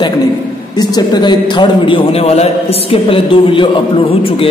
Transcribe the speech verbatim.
Technique. इस chapter का ये थर्ड वीडियो होने वाला है। इसके पहले दो वीडियो अपलोड हो चुके हैं।